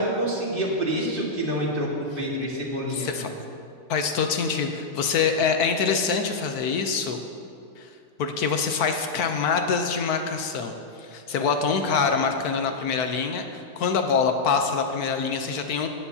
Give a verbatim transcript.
conseguia, por isso que não entrou com Pedro e Cebolinha. Você fa faz todo sentido. Você, é, é interessante fazer isso, porque você faz camadas de marcação. Você bota um cara marcando na primeira linha, quando a bola passa da primeira linha, você já tem um